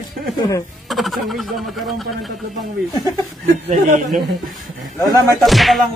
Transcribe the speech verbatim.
Isang wish na magkaroon pa ng tatlo pang wish. Lola, may tatlo ka lang.